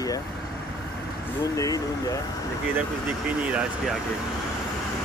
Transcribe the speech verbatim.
है, धुंध ही धुंध है, लेकिन इधर कुछ दिख ही नहीं रहा इसके आगे।